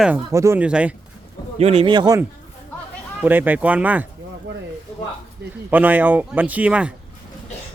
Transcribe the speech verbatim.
พอทุนอยู่ไสอยู่นี่มีคนผู้ใดไปก่อนมาปอหน่อยเอาบัญชีมา